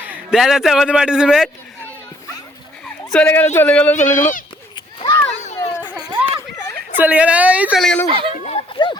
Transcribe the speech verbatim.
দেখা যাচ্ছে আমাদের পার্টিসিপেট চলে গেল চলে গেল চলে গেল চলে গেল চলে গেল